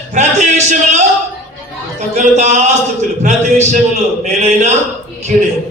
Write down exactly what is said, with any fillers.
ప్రతి విషయంలో కృతజ్ఞతాస్తుతులు, ప్రతి విషయంలో మేలైన కీడే.